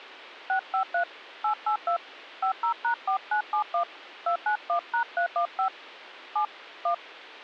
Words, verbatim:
(no speech)